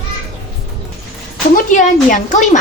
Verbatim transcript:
Kemudian yang kelima,